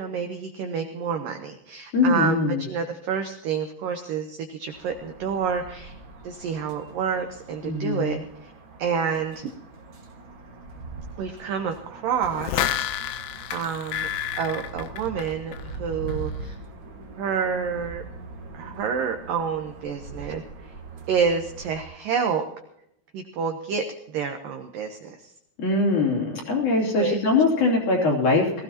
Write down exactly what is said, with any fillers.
know, maybe he can make more money. Um, but, you Mhm. know, the first thing, of course, is to get your foot in the door, to see how it works and to do it. Mhm. And we've come across um, a, a woman who her her own business is to help people get their own business, Mm. Okay, so she's which almost kind of like a life